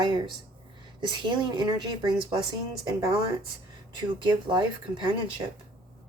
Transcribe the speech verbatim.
desires. This healing energy brings blessings and balance to give life companionship.